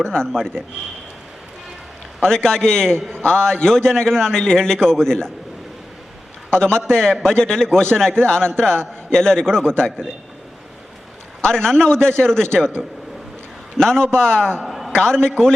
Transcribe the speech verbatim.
ಕೂಡ ನಾನು ಮಾಡಿದ್ದೇನೆ. ಅದಕ್ಕಾಗಿ ಆ ಯೋಜನೆಗಳು ನಾನು ಇಲ್ಲಿ ಹೇಳಲಿಕ್ಕೆ ಹೋಗೋದಿಲ್ಲ. ಅದು ಮತ್ತೆ ಬಜೆಟಲ್ಲಿ ಘೋಷಣೆ ಆಗ್ತದೆ, ಆನಂತರ ಎಲ್ಲರಿಗೂ ಕೂಡ ಗೊತ್ತಾಗ್ತದೆ. ಆದರೆ ನನ್ನ ಉದ್ದೇಶ ಇರುವುದಿಷ್ಟೇ. ಇವತ್ತು ನಾನೊಬ್ಬ ಕಾರ್ಮಿಕ ಕೂಲಿ